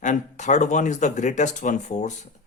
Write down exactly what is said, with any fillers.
and third one is the greatest one force.